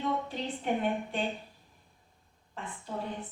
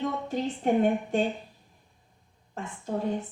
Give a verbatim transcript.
tristemente pastores